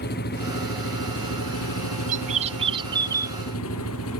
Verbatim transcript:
(no speech)